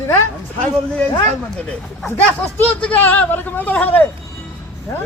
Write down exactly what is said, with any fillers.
ছাগল নিয়ে এই সালমান দেবে গা সস্তি হচ্ছে গা বারে কমাল তো হারে